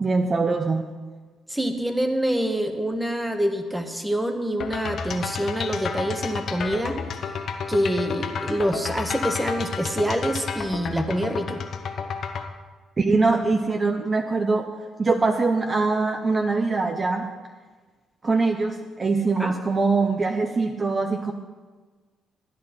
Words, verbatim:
Bien sabroso. Sí, tienen eh, una dedicación y una atención a los detalles en la comida que los hace que sean especiales y la comida rica. Sí, no, hicieron, me acuerdo, yo pasé una, una Navidad allá con ellos e hicimos Ah, como un viajecito, así como